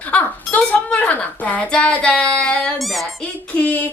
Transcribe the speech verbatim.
아! 또 선물 하나! 짜자잔! 나이키